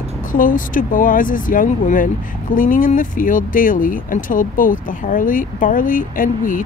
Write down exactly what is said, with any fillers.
close to Boaz's young women, gleaning in the field daily, until both the barley and wheat